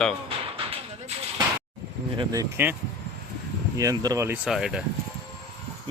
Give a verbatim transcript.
ये देखें, ये अंदर वाली साइड है।